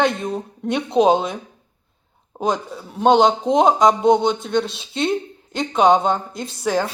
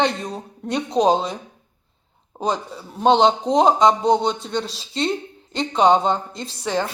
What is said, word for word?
даю ніколи от, молоко або от вершки і кава, і все.